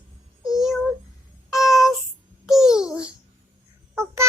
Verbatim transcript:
U S T.